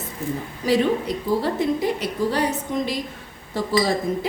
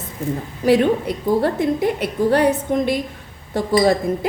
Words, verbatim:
వేసుకుందాం. మీరు ఎక్కువగా తింటే ఎక్కువగా వేసుకోండి, తక్కువగా తింటే